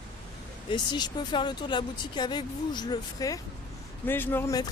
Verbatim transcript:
Et si je peux faire le tour de la boutique avec vous, je le ferai. Mais je me remettrai